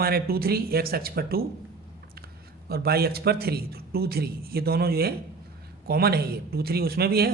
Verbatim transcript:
माने to three, x अक्ष पर टू और वाई अक्ष पर थ्री, तो टू थ्री ये दोनों जो है कॉमन है, ये टू थ्री उसमें भी है